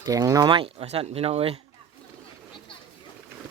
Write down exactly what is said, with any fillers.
แกงหน่อไม้ว่าซั่นพี่น้องเอ้ย